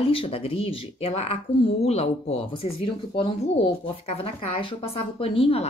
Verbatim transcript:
A lixa da Grid, ela acumula o pó. Vocês viram que o pó não voou, o pó ficava na caixa, eu passava o paninho, olha lá.